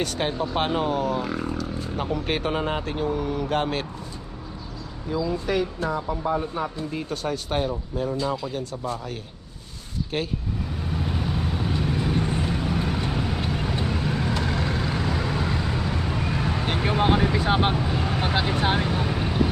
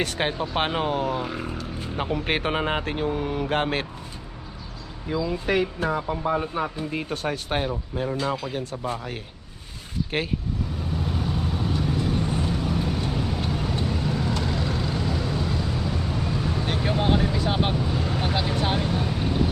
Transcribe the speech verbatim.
Kahit pa paano nakumpleto na natin yung gamit. Yung tape na pambalot natin dito sa styro, meron na ako dyan sa bahay eh. Okay? Thank you mga kanipis sa pagkatip sa amin.